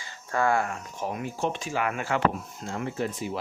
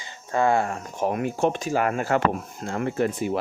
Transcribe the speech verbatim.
ถ้าของมีครบที่ร้านนะครับผมนะไม่เกินสี่วัน